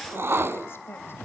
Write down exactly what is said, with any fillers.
Respect